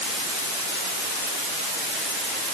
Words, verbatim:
(no speech)